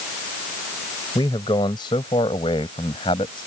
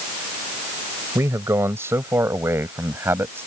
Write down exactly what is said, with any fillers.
We have gone so far away from habits